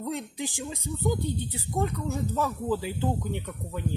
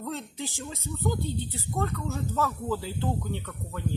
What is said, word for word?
Вы тысяча восемьсот едите, сколько уже? Два года, и толку никакого нет.